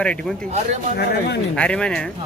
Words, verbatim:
Variety कोणती? अरे माने.